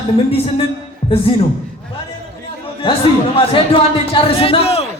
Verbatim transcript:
ምን ዲስንን እዚህ ነው። እስቲ ሴዶ አንዴ ጨርስና